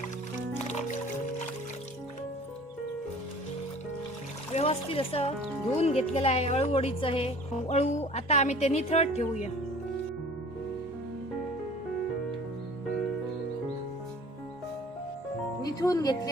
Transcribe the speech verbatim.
व्यवस्थित असं धुवून घेतलेलं आहे अळूवडीचं हे अळू. आता आम्ही ते निथळत ठेवूया. निथळून घेतले